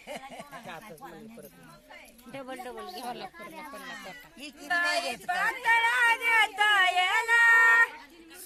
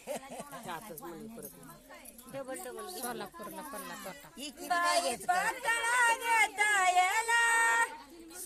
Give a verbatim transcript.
Double double सोलापूरला पडला तोटा.